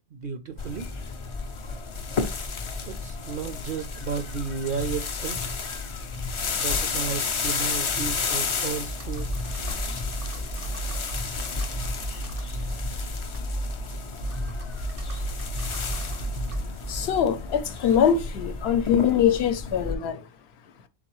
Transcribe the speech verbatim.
beautifully. It's not just about the U I itself, but about you know the also So it's commentary on human nature as well then.